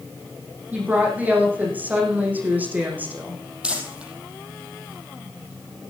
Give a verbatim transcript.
He brought the elephant suddenly to a standstill.